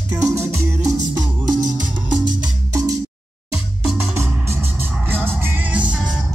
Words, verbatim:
que ahora quiere explorar.